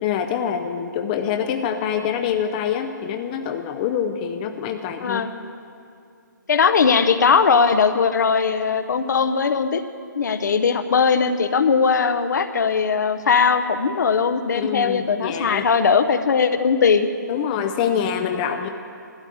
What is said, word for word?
Nên là chắc là chuẩn bị thêm mấy cái phao tay cho nó đeo vô tay á, thì nó nó tự nổi luôn thì nó cũng an toàn hơn. À. Cái đó thì nhà chị có rồi, đợt vừa rồi con tôm với con Tít nhà chị đi học bơi nên chị có mua quá trời phao khủng rồi luôn, đem ừ, theo cho tụi nó dạ. xài thôi, đỡ phải thuê công tiền. Đúng rồi, xe nhà mình rộng.